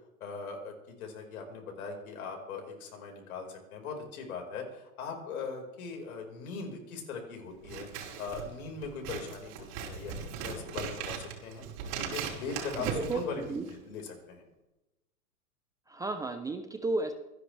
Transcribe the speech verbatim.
अ, कि जैसा कि आपने बताया कि आप एक समय निकाल सकते हैं, बहुत अच्छी बात है। आप अ, की अ, नींद किस तरह की होती है? अ, नींद में कोई परेशानी होती है या नहीं? क्या इसके बारे में बता सकते हैं? कितनी देर तक आप देखो सुकून वाली नींद ले ले सकते हैं? हाँ, हाँ, नींद की तो ऐस